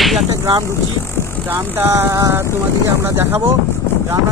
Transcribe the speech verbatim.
একটা গ্রাম ঢুকছি, গ্রামটা তোমাদেরকে আমরা দেখাবো। গ্রামটা